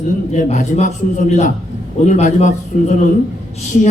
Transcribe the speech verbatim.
이제 마지막 순서입니다. 오늘 마지막 순서는 시